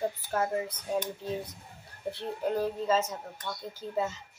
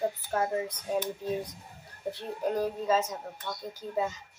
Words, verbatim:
subscribers and views. If you any of you guys have a Pocket Cube at